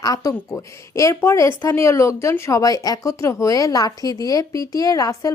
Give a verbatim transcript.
আতঙ্ক। এরপর স্থানীয় লোকজন সবাই একত্র হয়ে লাঠি দিয়ে পিটিয়ে রাসেল